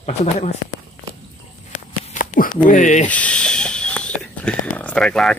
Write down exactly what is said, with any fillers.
Langsung tarik mas. Uh, strike lagi.